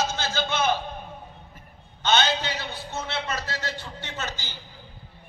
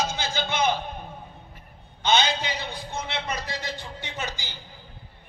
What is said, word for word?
में जब आए थे, जब स्कूल में पढ़ते थे, छुट्टी पड़ती